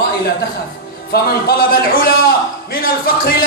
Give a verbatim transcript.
لا تخف. فمن طلب العلا من الفقر